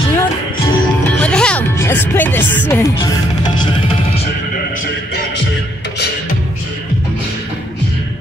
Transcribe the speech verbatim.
You know what? What the hell? Let's play this.